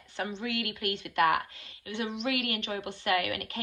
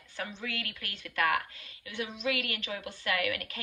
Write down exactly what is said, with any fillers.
So I'm really pleased with that. It was a really enjoyable sew and it came